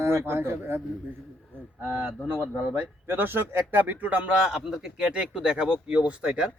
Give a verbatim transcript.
ধন্যবাদ ভালো ভাই। প্রিয় দর্শক, একটা বিটরুট আমরা আপনাদেরকে কেটে একটু দেখাবো কি অবস্থা এটার।